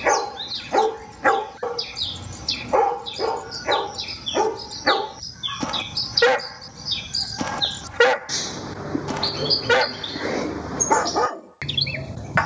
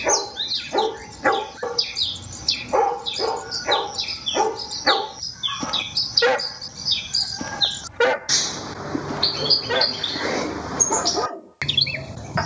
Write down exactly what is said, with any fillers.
(no speech)